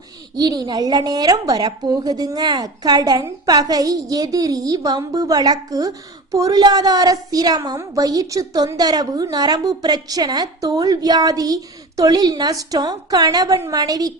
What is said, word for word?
இனி நல்ல நேரம் வரப்போகுதுங்க. கடன், பகை, எதிரி, வம்பு வழக்கு, பொருளாதார சிரமம், வயிற்று தொந்தரவு, நரம்பு பிரச்சனை, தோல் வியாதி, தொழில் நஷ்டம், கணவன் மனைவி